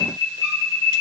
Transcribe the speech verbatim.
(no speech)